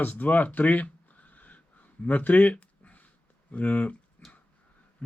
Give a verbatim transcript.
Раз, два, три. На три.